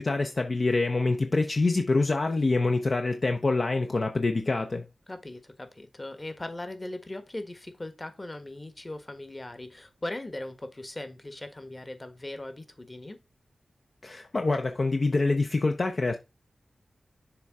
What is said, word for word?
aiutare a stabilire momenti precisi per usarli e monitorare il tempo online con app dedicate. Capito, capito. E parlare delle proprie difficoltà con amici o familiari può rendere un po' più semplice cambiare davvero abitudini? Ma guarda, condividere le difficoltà crea